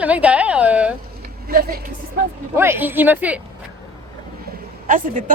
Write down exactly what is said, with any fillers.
Le mec derrière, euh... il a fait... Qu'est-ce qui se passe? Ouais, il, il m'a fait... Ah, c'était